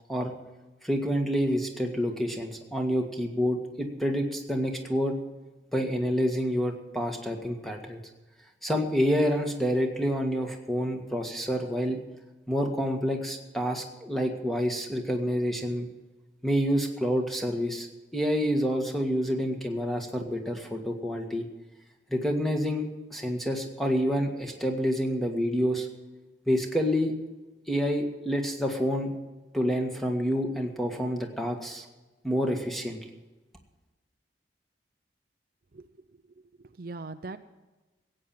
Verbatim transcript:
or frequently visited locations on your keyboard. It predicts the next word by analyzing your past typing patterns. Some A I runs directly on your phone processor, while more complex tasks like voice recognition may use cloud service. A I is also used in cameras for better photo quality, recognizing sensors, or even establishing the videos. Basically, A I lets the phone to learn from you and perform the tasks more efficiently. Yeah, that